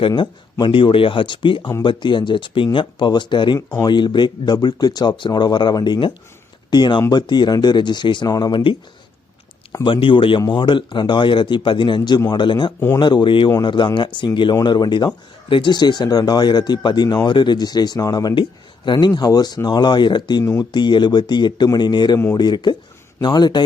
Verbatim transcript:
இருக்குங்க. வண்டியுடைய ஹெச்பி ஐம்பத்தி அஞ்சு ஹெச்பிங்க. Power steering, oil break, double clutch ஆப்ஷனோட வர்ற வண்டிங்க. டிஎன் ஐம்பத்தி ரெண்டு ரெஜிஸ்ட்ரேஷன் ஆன வண்டி. வண்டியுடைய மாடல் ரெண்டாயிரத்தி பதினஞ்சு மாடலுங்க. ஓனர் ஒரே ஓனர் தாங்க, சிங்கிள் ஓனர் வண்டி தான். ரெஜிஸ்ட்ரேஷன் ரெண்டாயிரத்தி பதினாறு ரெஜிஸ்ட்ரேஷன் ஆன வண்டி. ரன்னிங் ஹவர்ஸ் நாலாயிரத்தி நூற்றி எழுபத்தி எட்டு மணி நேரம் ஓடி இருக்கு. நாலு டைம்